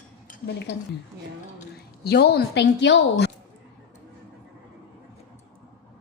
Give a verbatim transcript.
Balikan. Yun, thank you.